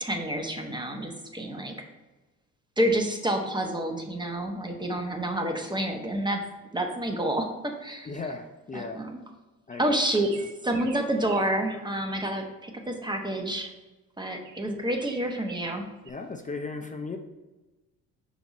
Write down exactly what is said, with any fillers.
ten years from now, I'm just being like, they're just still puzzled, you know, like they don't know how to explain it, and that's that's my goal. Yeah, yeah. Um, oh shoot, someone's at the door. Um, I gotta pick up this package, but it was great to hear from you. Yeah, it's great hearing from you.